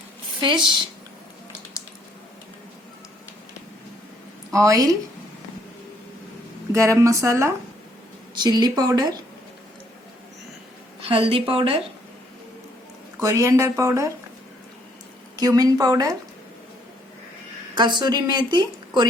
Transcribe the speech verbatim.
fish, oil, garam masala, chilli powder, haldi powder, coriander powder, cumin powder, kasuri methi,